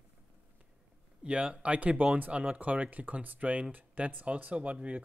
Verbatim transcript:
Yeah, I K bones are not correctly constrained. That's also what we